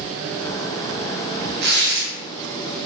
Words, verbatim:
(no speech)